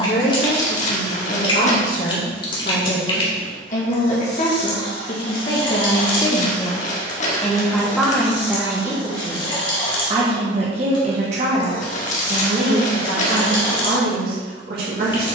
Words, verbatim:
Drivers receive a voucher by the way and will access it if you pay the line payment now. And if I find that I'm able to, I can give it a trial and leave if I find it too arduous or too urgent.